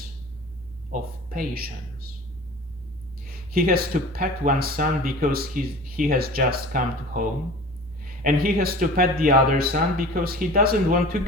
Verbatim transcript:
of patience. He has to pet one son because he, he has just come home, and he has to pet the other son because he doesn't want to